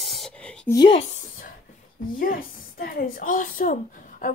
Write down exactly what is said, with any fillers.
Yes! Yes! That is awesome!